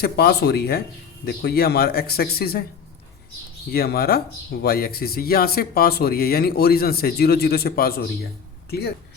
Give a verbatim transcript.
से पास हो रही है, देखो ये हमारा एक्स एक्सिस है, ये हमारा वाई एक्सिस है, यहाँ से पास हो रही है, यानी ओरिजिन से जीरो जीरो से पास हो रही है। क्लियर।